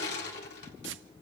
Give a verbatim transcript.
(no speech)